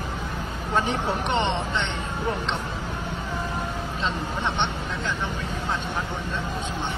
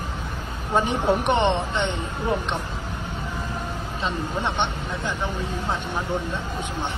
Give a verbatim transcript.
วันนี้ผมก็ได้ร่วมกับท่านหัวหน้าพรรคนายแพทย์ระวีมาสมาดลและผู้สมัคร